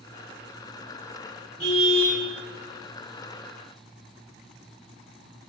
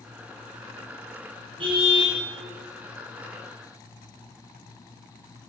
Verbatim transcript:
(no speech)